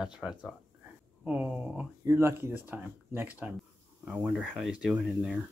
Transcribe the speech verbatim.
That's what I thought. Oh, you're lucky this time. Next time. I wonder how he's doing in there.